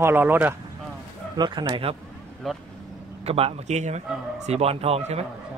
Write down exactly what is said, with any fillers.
พ่อรอรถอ่ะรถคันไหนครับรถกระบะเมื่อกี้ใช่ไหมสีบอลทองใช่ไหม